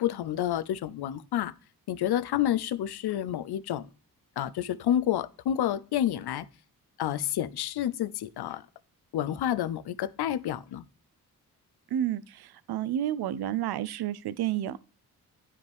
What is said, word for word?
不同的这种文化，你觉得他们是不是某一种，呃，就是通过通过电影来，呃，显示自己的文化的某一个代表呢？嗯，呃，因为我原来是学电影。